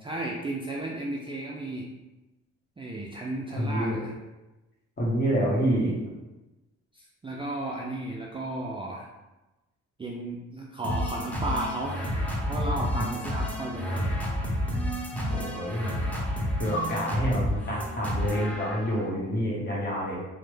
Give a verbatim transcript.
ใช่กินเซเว่นเอ็มบีเคก็มีเอ้ชั้นชั้นล่างตอนนี้แล้วพี่แล้วก็อันนี้แล้วก็กินขอขอน้ำปลาเขาเพราะเราตังค์ที่อัพเขาเยอะโอ้ยเกือบกะให้เราตัดขาดเลยเราอยู่อย่างนี้ยาวๆเลย